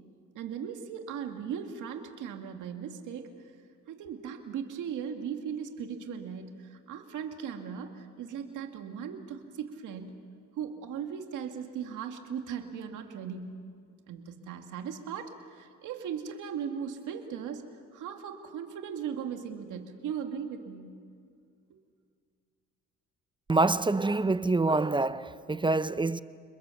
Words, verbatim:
And when we see our real front camera by mistake, I think that betrayal we feel is spiritual, right? Our front camera is like that one toxic friend who always tells us the harsh truth that we are not ready. And the sta- saddest part, if Instagram removes filters, half our confidence will go missing with it. You agree with me? Must agree with you on that because it's